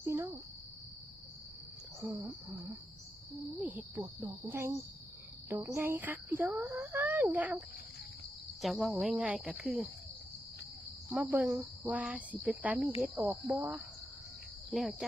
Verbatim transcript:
พี่น้องหอมหอมนี่เห็ดปวกดอกใหญ่ดอกใหญ่คักพี่น้องงามจะว่าง่ายๆก็คือมาเบิ่งว่าสิเป็นตามีเห็ดออกบ่แล้วจะ